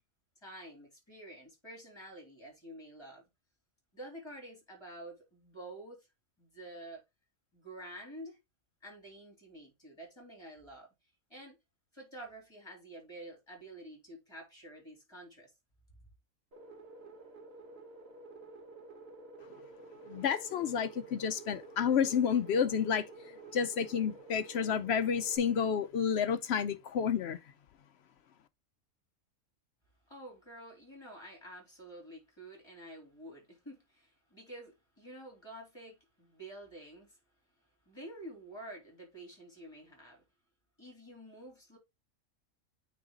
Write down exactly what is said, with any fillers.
time, experience, personality as you may love. Gothic art is about both the grand and the intimate too. That's something I love. And photography has the abil- ability to capture these contrasts. That sounds like you could just spend hours in one building, like just taking pictures of every single little tiny corner. Oh, girl, you know I absolutely could and I would. Because, you know, Gothic buildings, they reward the patience you may have. If you move